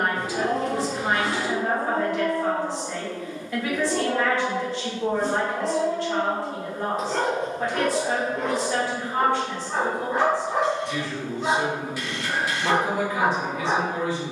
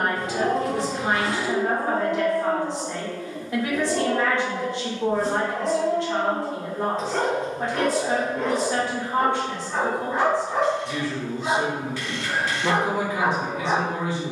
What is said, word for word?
liked her, he was kind to her for her dead father's sake, and because he imagined that she bore a likeness to the child he had lost, but he had spoken with a certain harshness of the contrast. Usual, so Michael McCarthy is an original.